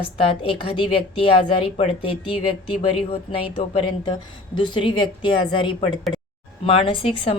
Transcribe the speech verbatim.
असतात. एखादी व्यक्ती आजारी पडते, ती व्यक्ती बरी होत नाही तोपर्यंत दुसरी व्यक्ती आजारी पडते. मानसिक सम